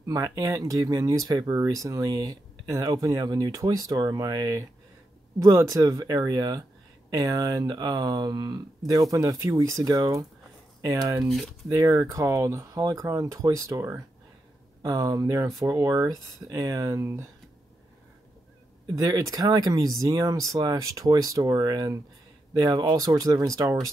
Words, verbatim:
My aunt gave me a newspaper recently, and an opening of a new toy store in my relative area, and um, they opened a few weeks ago, and they're called Holocron Toy Store. Um, they're in Fort Worth, and they're, it's kind of like a museum slash toy store, and they have all sorts of different Star Wars